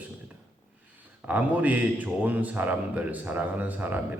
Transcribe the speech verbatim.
아무리 좋은 사람들, 사랑하는 사람이라